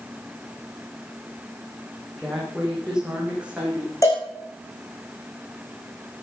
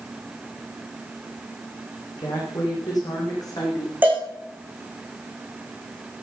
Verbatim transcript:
Cat faces aren't exciting.